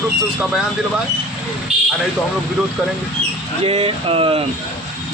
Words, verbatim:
रूप से उसका बयान दिलवाए, नहीं तो हम लोग विरोध करेंगे। ये आ...